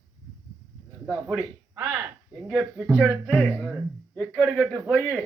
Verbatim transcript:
இந்த அப்படி எங்கே பிச்சை எடுத்து எக்கடு கட்டு போய்